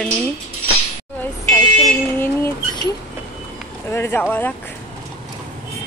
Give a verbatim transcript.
Cycle নিয়ে নিয়েছি, এবার যাওয়া যাক।